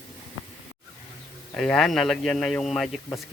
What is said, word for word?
Ayan, nalagyan na yung magic basket